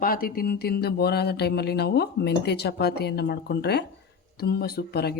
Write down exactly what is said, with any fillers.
ಚಪಾತಿ ತಿಂದು ತಿಂದು ಬೋರಾದ ಟೈಮಲ್ಲಿ ನಾವು ಮೆಂತ್ಯ ಚಪಾತಿಯನ್ನು ಮಾಡಿಕೊಂಡ್ರೆ ತುಂಬ ಸೂಪರಾಗಿ